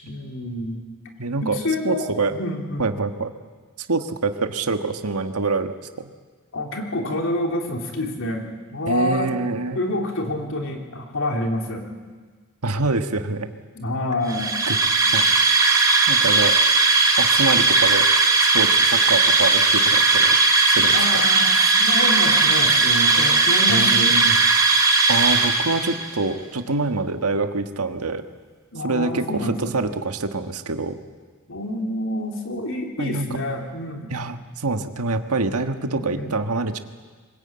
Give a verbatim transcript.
うん。え、なんか、スポーツとかや、はいうんうん。はいはい。スポーツとかやってらっしゃるからそんなに食べられるんですか？あ、結構体を動かすの好きですね。え体え動くと本当に腹減ります。ー、そうですよね。はい。で、あ、なんかじゃあ、集まりとかでスポーツ、サッカーとか野球とかやったりするんですか？ああ、そういうのはしないですね。やってやりえます。えああ、僕はちょっと、ちょっと前まで大学行ってたんで、それでああ、結構フットそうなんですね。サルとかしてたんですけど、やっおー、そう、いい、いいですね。ぱりなんか、うん。いや、そうなんですよ。でもやっぱり大学とか一旦離れちゃう